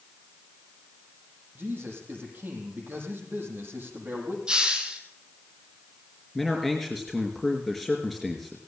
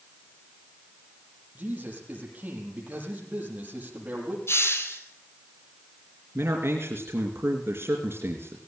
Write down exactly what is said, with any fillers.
Jesus is a king because his business is to bear witness. Men are anxious to improve their circumstances.